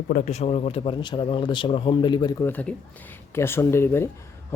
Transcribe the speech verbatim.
প্রোডাক্টটি সংগ্রহ করতে পারেন। সারা বাংলাদেশে আমরা হোম ডেলিভারি করে থাকি, ক্যাশ অন ডেলিভারি।